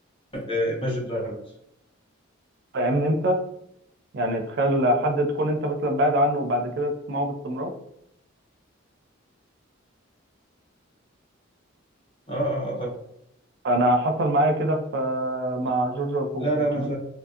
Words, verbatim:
Imagine Dragons. فاهمني انت؟ يعني تخيل حد تكون انت مثلا بعيد عنه وبعد كده تسمعه باستمرار. اه اه آه، طيب. انا حصل معايا كده في مع جورج لا وسوف. لا، انا